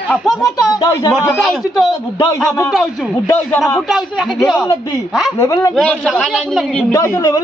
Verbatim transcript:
apa moto moto itu to buddha itu buddha itu buddha itu buddha itu yang dia level lagi level lagi buddha itu level